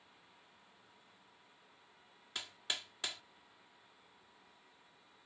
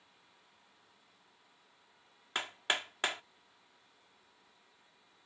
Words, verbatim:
(no speech)